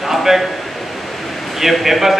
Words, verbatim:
यहाँ पे ये फेमस